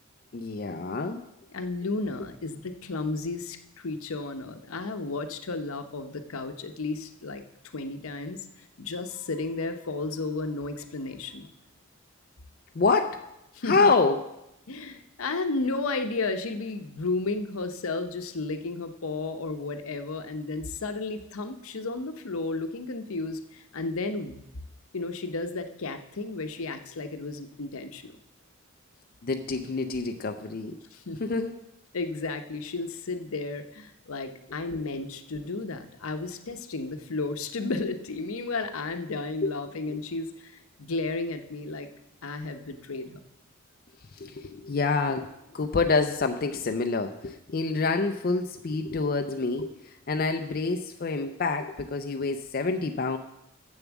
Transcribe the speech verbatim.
Yeah. And Luna is the clumsiest creature on earth. I have watched her laugh off the couch at least like twenty times, just sitting there, falls over, no explanation. What? How? I have no idea. She'll be grooming herself, just licking her paw or whatever, and then suddenly thump, she's on the floor looking confused, and then you know, she does that cat thing where she acts like it was intentional. The dignity recovery. Exactly. She'll sit there like I meant to do that. I was testing the floor stability. Meanwhile, I'm dying laughing and she's glaring at me like I have betrayed her. Yeah, Cooper does something similar. He'll run full speed towards me, and I'll brace for impact because he weighs seventy pounds.